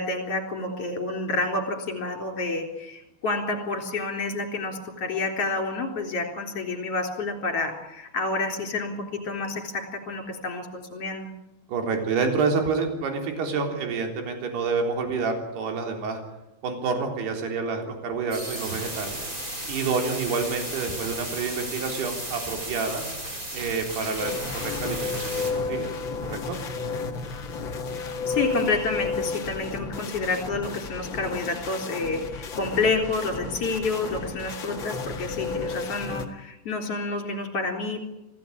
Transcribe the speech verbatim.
tenga como que un rango aproximado de cuánta porción es la que nos tocaría a cada uno, pues ya conseguir mi báscula para ahora sí ser un poquito más exacta con lo que estamos consumiendo. Correcto, y dentro de esa planificación evidentemente no debemos olvidar todas las demás contornos que ya serían las, los carbohidratos y los vegetales, idóneos igualmente después de una previa investigación apropiada eh, para la correcta alimentación, ¿correcto? Sí, completamente, sí, también tengo que considerar todo lo que son los carbohidratos eh, complejos, los sencillos, lo que son las frutas, porque sí, tienes razón, no, no son los mismos para mí.